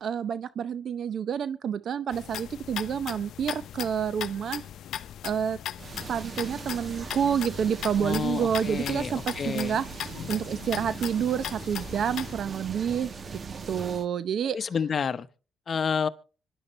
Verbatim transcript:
eee, banyak berhentinya juga dan kebetulan pada saat itu kita juga mampir ke rumah, eee, tantunya temenku gitu di Oh, Probolinggo. Jadi kita oke sempet oke. singgah untuk istirahat tidur satu jam kurang lebih gitu. Jadi Tapi sebentar, eee